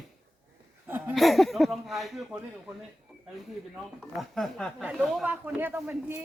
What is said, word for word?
ลองทายชื่อคนนี้กับคนนี้ไอ้พี่เป็นน้องแต่รู้ว่าคนนี้ต้องเป็นพี่